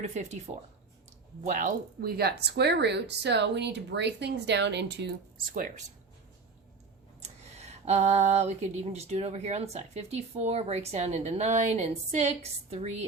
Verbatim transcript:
to fifty-four? Well, we got square root, so we need to break things down into squares. Uh, we could even just do it over here on the side. fifty-four breaks down into nine and six, three